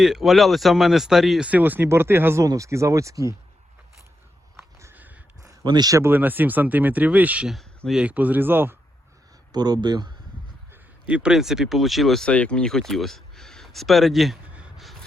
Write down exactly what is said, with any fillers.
Валялися в мене старі силосні борти газоновські, заводські. Вони ще були на сім сантиметрів вищі, але я їх позрізав, поробив. І в принципі вийшло все, як мені хотілося. Спереді